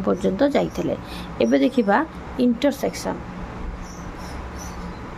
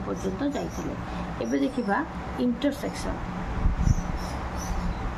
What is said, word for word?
पर्यंत जाइथिले। एबे देखिबा इंटरसेक्शन।